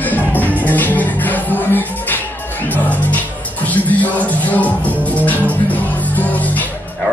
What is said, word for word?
All right.